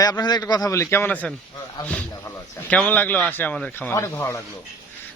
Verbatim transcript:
আপনার সাথে একটা কথা বলি, কেমন আছেন? আলহামদুলিল্লাহ ভালো আছি। কেমন লাগলো আসে আমাদের খামারে? অনেক ভালো লাগলো।